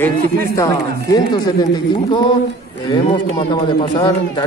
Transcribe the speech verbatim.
El ciclista ciento setenta y cinco, vemos cómo acaba de pasar.